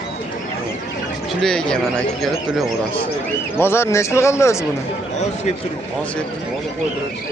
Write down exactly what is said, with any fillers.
Tüleğe hemen aka gelip tüleğe uğraşsın. Mazar neç pul qildi o'zi buni? Oz kelib turibdi. Oz kelib turibdi.